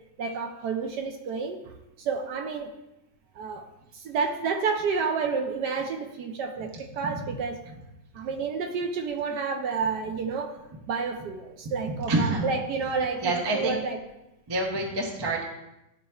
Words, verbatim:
like our pollution is going. So I mean, uh, so that's that's actually how I re- imagine the future of electric cars, because I mean in the future we won't have uh, you know biofuels like or bi- like you know like Yes, I fuel think like they're going to start.